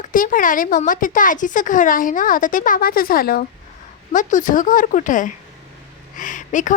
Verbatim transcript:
ते म्हणाले मम्मा ते तर आजीचं घर आहे ना, आता ते मामाचं झालं, मग तुझं घर कुठं आहे? मी